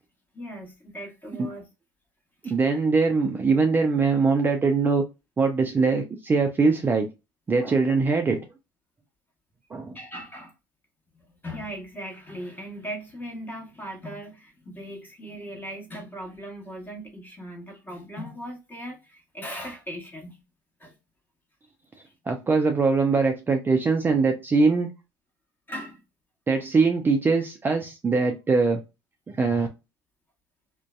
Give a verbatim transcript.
Yes, that was. Then their even their ma- mom dad didn't know what dyslexia feels like. Their children had it. Yeah, exactly. And that's when the father breaks. He realized the problem wasn't Ishan, the problem was their expectation. Of course, the problem were expectations, and that scene that scene teaches us that uh, uh,